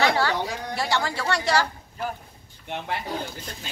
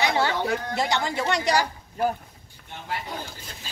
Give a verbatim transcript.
Nữa. Vợ chồng anh Dũng ăn chưa? Rồi. Bán được cái tích này.